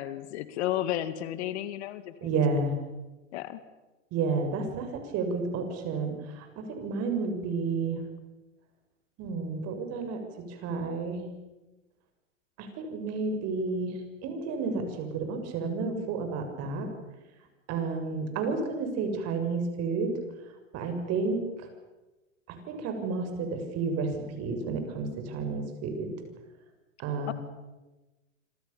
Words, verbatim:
'Cause it's a little bit intimidating, you know, different Yeah. yeah. Yeah, that's that's actually a good option. I think mine would be hmm, what would I like to try? I think maybe Indian is actually a good option. I've never thought about that. Um, I was gonna say Chinese food, but I think I think I've mastered a few recipes when it comes to Chinese food. Uh,